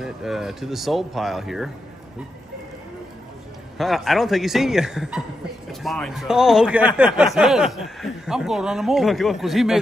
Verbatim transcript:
Uh, to the sold pile here. I don't think he's seen you. It's mine. So. Oh, okay. That's his. I'm going to run him over because he made.